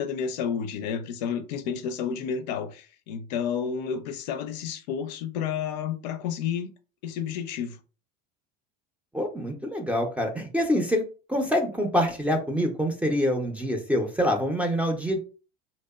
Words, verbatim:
da minha saúde, né, eu precisava principalmente da saúde mental. Então eu precisava desse esforço pra pra conseguir esse objetivo. Pô, muito legal, cara. E assim, você consegue compartilhar comigo como seria um dia seu? Sei lá, vamos imaginar o dia